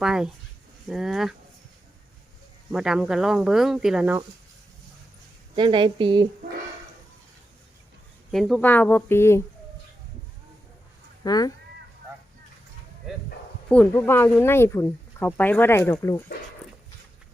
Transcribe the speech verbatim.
ไปเออมาดำกันล่องเบิ้งตีละเนาะจังใดปีเห็นผู้บ่าวบ่ปีฮะฝุ่นผู้บ่าวอยู่ในฝุ่นเขาไปบ่ได้ดอกลูก